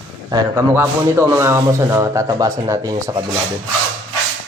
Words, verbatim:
Ayan, ang kamukha po nito mga kamoson, no? Tatabasan natin yung sa kabila doon.